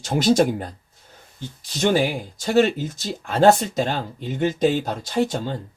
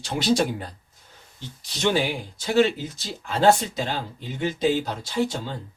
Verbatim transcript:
정신적인 면, 이 기존에 책을 읽지 않았을 때랑 읽을 때의 바로 차이점은